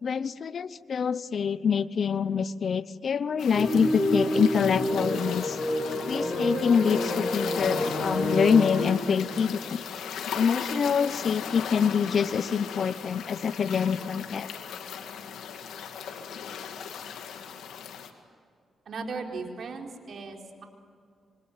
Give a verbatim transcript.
When students feel safe making mistakes, they're more likely to take intellectual risks. Risk taking leads to deeper um, learning and creativity. Emotional safety can be just as important as academic content. Another difference is